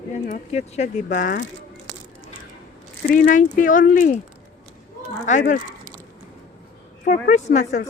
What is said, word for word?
Yan, oh, cute siya, di ba? three ninety only. Okay. I will for Christmas also.